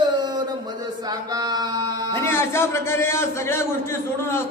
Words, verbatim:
सांगा. आणि अशा प्रकारे या सगळ्या गोष्टी सोडून